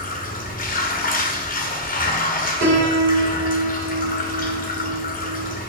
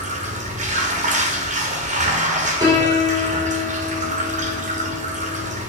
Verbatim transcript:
(no speech)